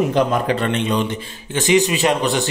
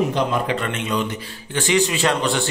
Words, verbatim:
ఇంకా మార్కెట్ రన్నింగ్లో ఉంది. ఇక సీడ్స్ విషయానికి వస్తే